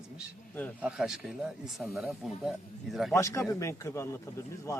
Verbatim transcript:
Evet. Hak aşkıyla insanlara bunu da idrak Başka etmeye. bir menkıbe anlatabilir miyiz? Var.